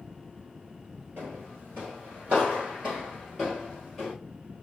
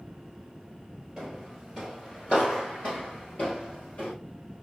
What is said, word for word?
(no speech)